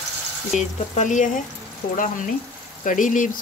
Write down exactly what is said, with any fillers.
तेज पत्ता लिया है, थोड़ा हमने कड़ी लीव्स